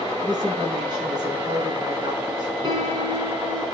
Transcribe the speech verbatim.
This information is encoded by bytes.